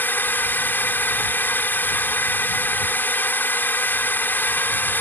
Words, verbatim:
(no speech)